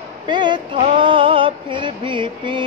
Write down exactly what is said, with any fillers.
पे था फिर भी पी